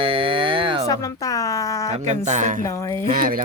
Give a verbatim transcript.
ซับน้ำตากันสักหน่อย